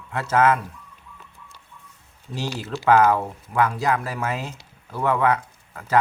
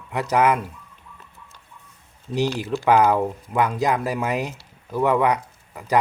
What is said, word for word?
พระอาจารย์มีอีกหรือเปล่าวางย่ามได้ไหมหรือว่าว่าอาจารย์